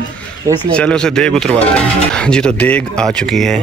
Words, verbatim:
चलो उसे देग उतरवाते हैं जी। तो देग आ चुकी है